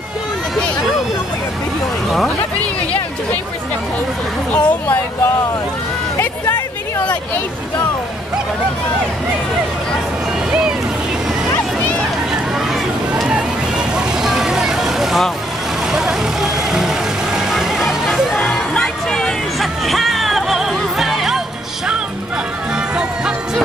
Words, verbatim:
Hey, I don't know what you're videoing. Huh? I'm not videoing it yet. I'm just waiting for it to get closer. Oh my god. It started video like ages ago. Wow. Light is a carol, my ocean. So come to